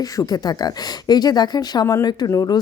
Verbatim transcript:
সুখে থাকার। এই যে দেখেন সামান্য একটু নুডলস